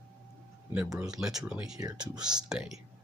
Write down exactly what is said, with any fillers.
Nibiru's literally here to stay.